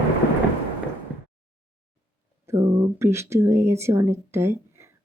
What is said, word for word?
তো বৃষ্টি হয়ে গেছে অনেকটাই,